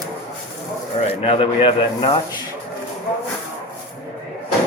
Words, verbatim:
Alright, now that we have that notch,